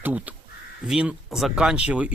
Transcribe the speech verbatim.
тут. Він заканчиває